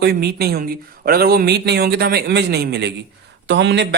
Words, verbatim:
कोई मीट नहीं होंगी, और अगर वो मीट नहीं होंगी तो हमें इमेज नहीं मिलेगी। तो हम उन्हें